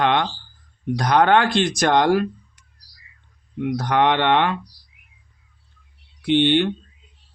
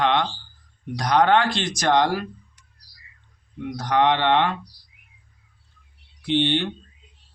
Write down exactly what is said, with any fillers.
धारा की चाल धारा की